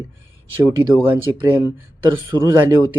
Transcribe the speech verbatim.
शेवटी दोघांचे प्रेम तर सुरू झाले होते.